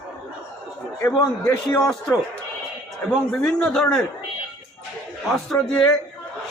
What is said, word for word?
এবং দেশীয় অস্ত্র এবং বিভিন্ন ধরনের অস্ত্র দিয়ে